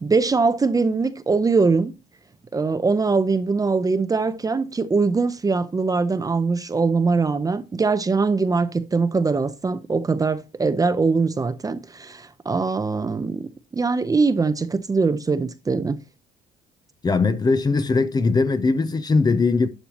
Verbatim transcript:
beş altı binlik oluyorum. Ee, Onu alayım, bunu alayım derken ki uygun fiyatlılardan almış olmama rağmen, gerçi hangi marketten o kadar alsam o kadar eder olur zaten. Aa, Yani iyi, bence katılıyorum söylediklerine. Ya metroya şimdi sürekli gidemediğimiz için dediğin gibi